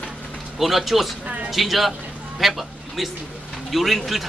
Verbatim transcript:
Coconut juice, ginger, pepper, mix urine three